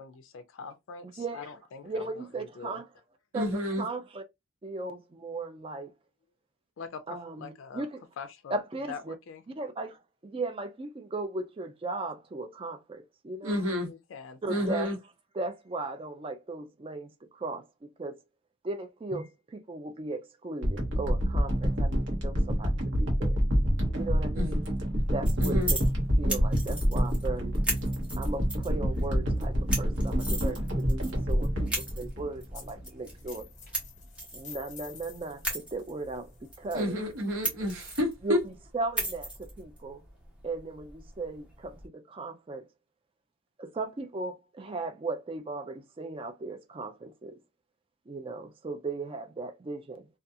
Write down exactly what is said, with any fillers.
when you say conference, yeah, I don't think yeah, when you say conference, mm-hmm. conference feels more like like a um, like a can, professional a business, networking. Yeah, like yeah, like you can go with your job to a conference. You know, mm-hmm. you can. So mm-hmm. that's that's why I don't like those lanes to cross, because then it feels people will be excluded. Oh, a conference, I need to know somebody to be there. You know what I mean? That's what mm-hmm. makes me feel like. That's why I'm very, I'm a play on words type of person. I'm a direct producer, so when people say words, I like to make sure, nah, nah, nah, nah, take that word out, because mm-hmm. you'll be selling that to people, and then when you say come to the conference, some people have what they've already seen out there as conferences, you know, so they have that vision.